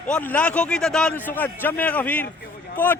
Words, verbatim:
और लाखों की तादाद में इस वक्त जमे गफीर पहुंच